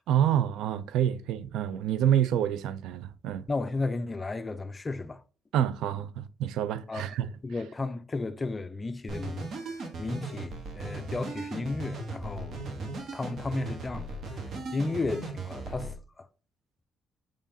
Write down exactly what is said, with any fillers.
哦哦，可以可以，嗯，你这么一说我就想起来了，嗯那我现在给你来一个，咱们试试吧。嗯，好好好，你说吧。啊，这个汤，这个这个谜题的谜题，呃，标题是音乐，然后汤汤面是这样的：音乐停了，他死了。